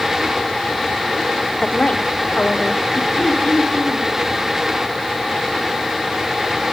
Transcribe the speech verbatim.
At night, however,